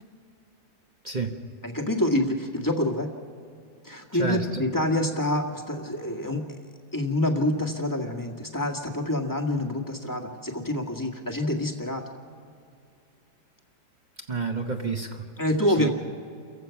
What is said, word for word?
Sì. Hai capito il il gioco dov'è? Quindi Certo. l'Italia sta sta è un è in una brutta strada veramente, sta sta proprio andando in una brutta strada, se continua così. La gente è disperata. Eh, lo capisco. E tu ovvia Sì.